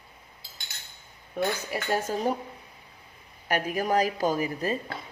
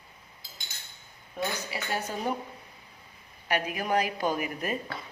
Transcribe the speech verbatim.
Rose essence ഒന്നും അധികമായി പോകരുത്.